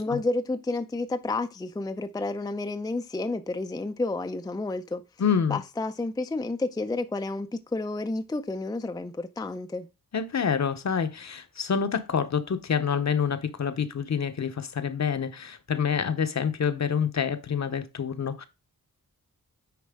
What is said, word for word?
Coinvolgere tutti in attività pratiche come preparare una merenda insieme, per esempio, aiuta molto. Mh, Basta semplicemente chiedere qual è un piccolo rito che ognuno trova importante. è vero, sai, sono d'accordo, tutti hanno almeno una piccola abitudine che li fa stare bene. Per me, ad esempio, è bere un tè prima del turno.